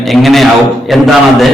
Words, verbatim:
എങ്ങനെയാവും, എന്താണ് അദ്ദേഹം